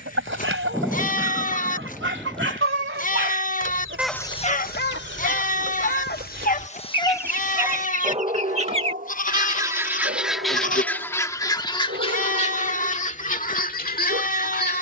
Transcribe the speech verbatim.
(no speech)